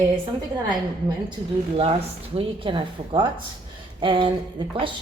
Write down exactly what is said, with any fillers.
Uh, something that I meant to do last week and I forgot, and the question